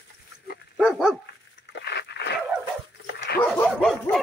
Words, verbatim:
(no speech)